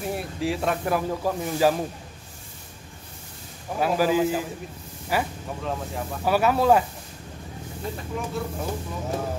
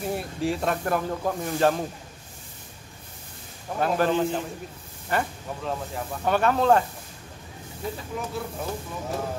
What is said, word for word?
Ini di traktir Om Joko minum jamu. Kamu orang dari siapa sih? Hah? Ngobrol sama siapa? Sama kamu lah. Dia vlogger tahu, vlogger.